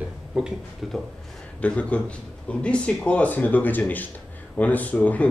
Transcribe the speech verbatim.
Ok, to je to. Dakle, kod Odisije kola se ne događa ništa. One su